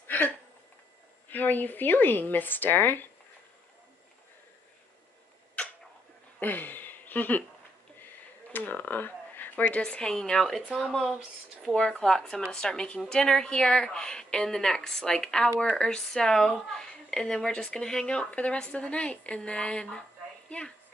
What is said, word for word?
How are you feeling, mister? Aww. We're just hanging out. It's almost four o'clock, so I'm going to start making dinner here in the next, like, hour or so. And then we're just going to hang out for the rest of the night. And then, yeah.